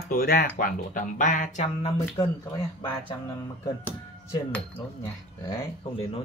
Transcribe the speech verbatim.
tối đa khoảng độ tầm ba trăm năm mươi cân các bác nhé, ba trăm năm mươi cân trên một nốt nhạc đấy, không đến nốt